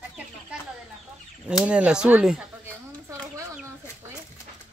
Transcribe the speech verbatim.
Hay que aplicar lo del arroz. En el azul. Porque en un solo huevo no se puede.